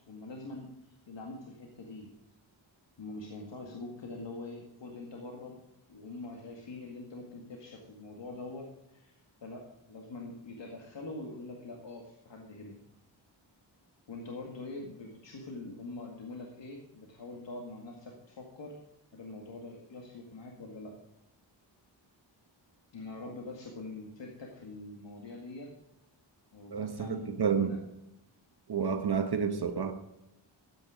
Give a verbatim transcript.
هم لازما يدعموك في الحته دي. هم مش هينفعوا يسيبوك كده اللي هو ايه خد انت جرب، وهم شايفين ان انت ممكن تفشل في الموضوع دوت، فلا لازما يتدخلوا ويقول لك لا اقف لحد هنا. وانت برضه ايه بتشوف اللي هم قدموا لك ايه، بتحاول تقعد مع نفسك تفكر هل الموضوع ده يصلح معاك ولا لا. انا يا رب بس اكون فدتك في المواضيع ديت أنا واقنعتك. استفدت فعلا وأقنعتني بصراحة.